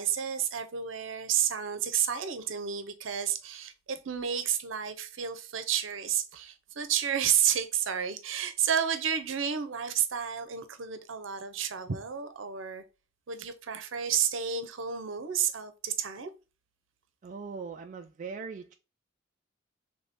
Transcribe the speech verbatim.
voices everywhere sounds exciting to me because it makes life feel futurist, futuristic. Sorry. So, would your dream lifestyle include a lot of travel, or would you prefer staying home most of the time? Oh, I'm a very